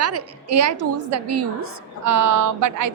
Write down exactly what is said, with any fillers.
There are A I tools that we use, uh, but I